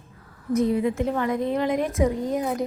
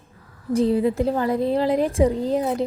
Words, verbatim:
ജീവിതത്തിൽ വളരെ വളരെ ചെറിയ കാര്യം